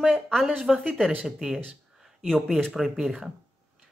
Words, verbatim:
με άλλες βαθύτερες αιτίες, οι οποίες προϋπήρχαν.